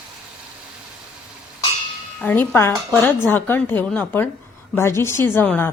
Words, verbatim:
आणि पा परत झाकण ठेवून आपण भाजी शिजवणार.